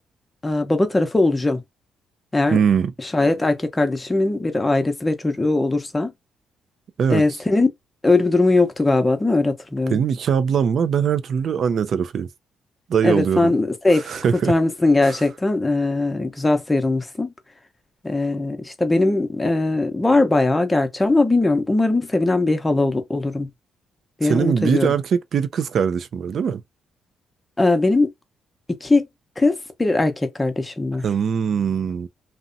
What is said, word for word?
e, baba tarafı olacağım. Eğer Hmm, şayet erkek kardeşimin bir ailesi ve çocuğu olursa. E, evet. Senin öyle bir durumun yoktu galiba, değil mi? Öyle hatırlıyorum. Benim iki ablam var. Ben her türlü anne tarafıyım. Dayı Evet, oluyorum. sen safe kurtarmışsın gerçekten. E, güzel sıyrılmışsın. E, işte benim e, var bayağı gerçi ama bilmiyorum. Umarım sevilen bir hala ol- olurum diye umut Senin bir ediyorum. erkek bir kız kardeşin var değil mi? E, benim iki kız bir erkek kardeşim var. Hmm.